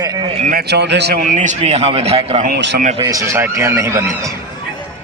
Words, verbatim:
मैं चौदह से उन्नीस भी यहाँ विधायक रहा हूँ, उस समय पे ये सोसाइटियाँ नहीं बनी थी।